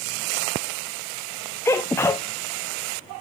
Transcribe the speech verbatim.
(no speech)